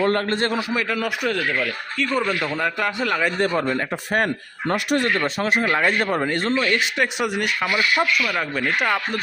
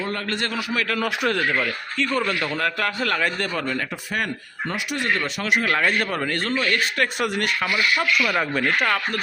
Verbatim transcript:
ফল রাখলে যে কোনো সময় এটা নষ্ট হয়ে যেতে পারে, কি করবেন তখন? একটা আছে লাগাই দিতে পারবেন, একটা ফ্যান নষ্ট হয়ে যেতে পারে সঙ্গে সঙ্গে লাগাই দিতে পারবেন। এই জন্য এক্সট্রা এক্সট্রা জিনিস খামারে সব সময় রাখবেন, এটা আপনার